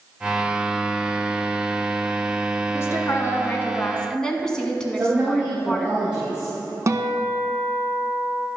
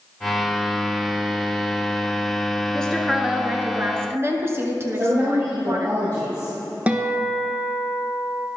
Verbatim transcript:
Mister Carlyle drank a glass and then proceeded to So now explore the you keep our farm. apologies.